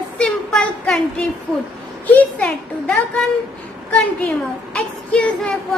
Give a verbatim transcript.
simple country food. He said to the country mouse, "Excuse me for